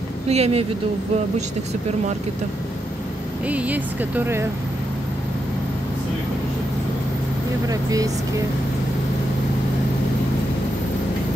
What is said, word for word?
Ну, я имею в виду в обычных супермаркетах. И есть, которые европейские.